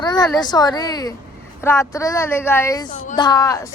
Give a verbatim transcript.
झाले सॉरी रात्र झाले गाईस दहा